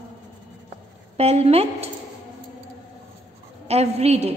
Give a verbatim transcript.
pelmet every day.